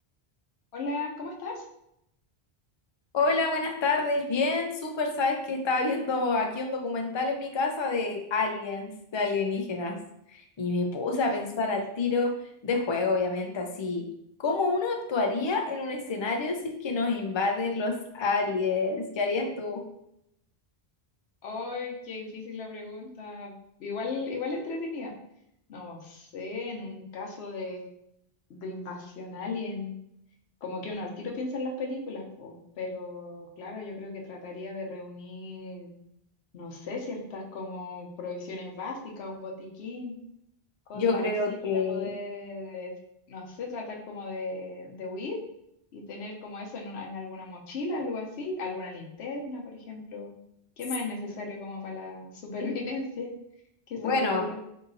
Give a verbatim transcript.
Hola, ¿cómo estás? Hola, buenas tardes. Bien, súper. Sabes que estaba viendo aquí un documental en mi casa de aliens, de alienígenas. Y me puse a pensar al tiro de juego, obviamente, así. ¿Cómo uno actuaría en un escenario si es que nos invaden los aliens? ¿Qué harías tú? ¡Ay, qué difícil la pregunta! Igual, igual entretenida. No sé, en un caso de, de invasión alien, como que uno al tiro piensa en las películas, po, pero claro, yo creo que trataría de reunir, no sé, ciertas como provisiones básicas, un botiquín, Yo cosas creo así para que poder, no sé, tratar como de, de huir y tener como eso en una, en alguna mochila, algo así, alguna linterna, por ejemplo. ¿Qué más es necesario como para la supervivencia? ¿Qué se te bueno, ocurre?